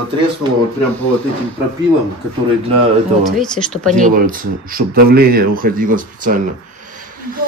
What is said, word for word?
Треснуло вот прям по вот этим пропилам, которые для этого вот, видите, чтобы делаются, они... чтобы давление уходило специально.